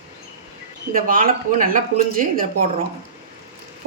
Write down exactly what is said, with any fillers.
இந்த வாழைப்பூ நல்லா புழிஞ்சு இதில் போடுறோம்.